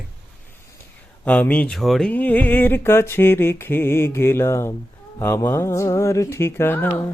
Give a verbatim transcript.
আমি ঝড়ের কাছে রেখে গেলাম আমার ঠিকানা।